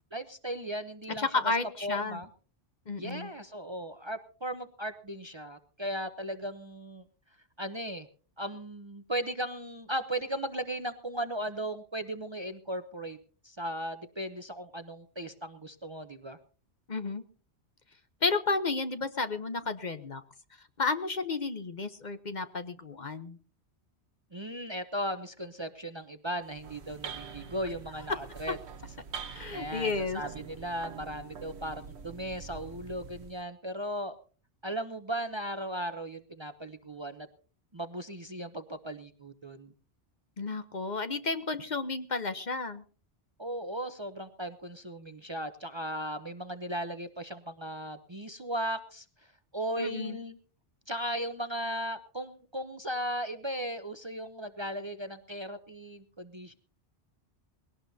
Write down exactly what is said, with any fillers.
Lifestyle 'yan hindi At lang saka siya basta art siya. porma. Mm. Yes, oo, art form of art din siya kaya talagang ano, eh, um, puwede kang, ah, puwede kang maglagay ng kung ano-anong puwede mong i-incorporate sa depende sa kung anong taste ang gusto mo, 'di ba? Mhm. Pero paano 'yan, 'di ba sabi mo naka-dreadlocks, paano siya nililinis or pinapaliguan? Hmm, eto, ah, misconception ng iba na hindi daw naliligo yung mga naka-dreads. Ayan, so Yes. sabi nila marami daw parang dumi sa ulo, ganyan. Pero alam mo ba na araw-araw yun pinapaliguan at mabusisi ang pagpapaligo dun? Naku, adi time consuming pala siya. Oo, sobrang time consuming siya at tsaka may mga nilalagay pa siyang mga beeswax, Mm. oil, tsaka yung mga kung kung sa iba, eh, uso yung naglalagay ka ng keratin, condi